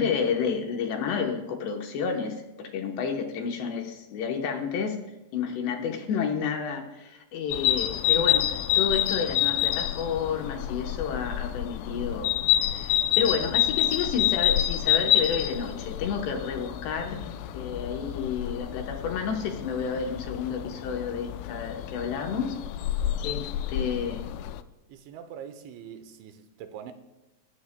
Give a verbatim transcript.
de, de, de la mano de coproducciones, porque en un país de tres millones de habitantes, imagínate que no hay nada. Eh, pero bueno, todo esto de las nuevas plataformas y eso ha, ha permitido... Pero bueno, así que sigo sin saber, sin saber qué ver hoy de noche. Tengo que rebuscar eh, ahí la plataforma. No sé si me voy a ver un segundo episodio de esta que hablamos. Este... Y si no, por ahí si, si te pone...